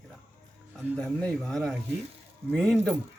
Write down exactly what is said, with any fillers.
அந்த அன்னை வாராகி மீண்டும்